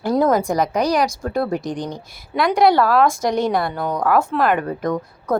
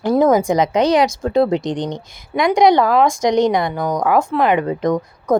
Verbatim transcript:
ಇನ್ನೂ ಒಂದು ಸಲ ಕೈ ಆಡಿಸ್ಬಿಟ್ಟು ಬಿಟ್ಟಿದ್ದೀನಿ. ನಂತರ ಲಾಸ್ಟಲ್ಲಿ ನಾನು ಆಫ್ ಮಾಡಿಬಿಟ್ಟು